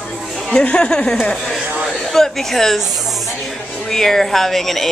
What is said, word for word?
But because we are having an